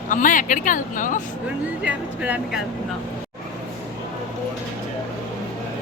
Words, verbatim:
అమ్మాయి ఎక్కడికి వెళ్తున్నావు? గుండెలు చేయించుకోవడానికి వెళ్తున్నాం.